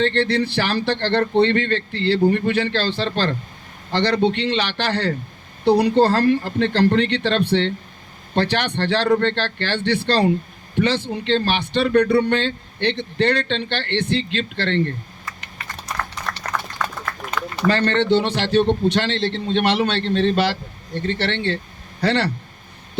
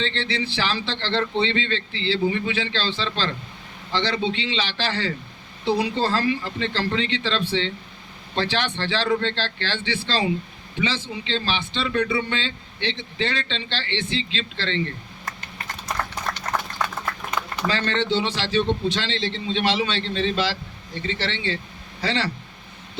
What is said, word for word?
के दिन शाम तक अगर कोई भी व्यक्ति ये भूमि पूजन के अवसर पर अगर बुकिंग लाता है तो उनको हम अपने कंपनी की तरफ से पचास हज़ार रुपये का कैश डिस्काउंट प्लस उनके मास्टर बेडरूम में एक डेढ़ टन का एसी गिफ्ट करेंगे। मैं मेरे दोनों साथियों को पूछा नहीं, लेकिन मुझे मालूम है कि मेरी बात एग्री करेंगे, है ना।